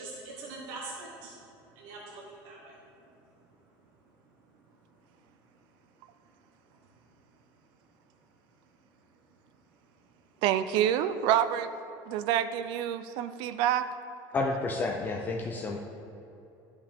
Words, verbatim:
It's, it's an investment, and you have to look at it that way. Thank you. Robert, does that give you some feedback? one hundred percent, yeah, thank you so much.